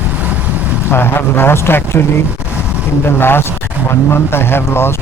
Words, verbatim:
I have lost actually in the last one month I have lost